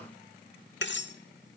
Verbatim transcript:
(no speech)